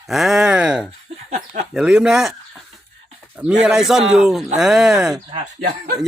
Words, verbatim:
อ่าอย่าลืมนะมีอะไรซ่อนอยู่อ่า